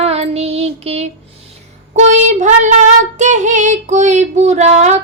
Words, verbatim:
कोई भला कहे कोई बुरा